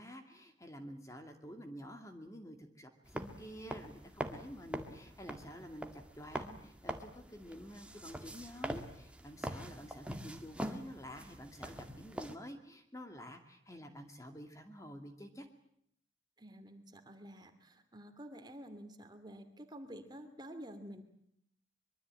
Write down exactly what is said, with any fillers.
hay là mình sợ là tuổi mình nhỏ hơn những cái người thực tập sinh kia, là người ta không nể mình, hay là sợ là mình chập choạng, chưa có kinh nghiệm, chưa bằng trưởng nhóm. Bạn sợ là bạn sợ cái nhiệm vụ mới nó lạ, hay bạn sợ gặp những người mới nó lạ, hay là bạn sợ bị phản hồi, bị chê trách? À, mình sợ là, ờ, có vẻ là mình sợ về cái công việc đó đó giờ mình